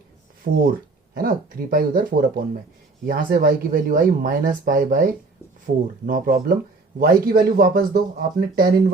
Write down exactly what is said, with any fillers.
Four, है ना, three pi उधर फोर अपॉन में, यहां से y की value I minus pi by four, no problem. y की वैल्यू वापस दो, आपने टेन इनवर्स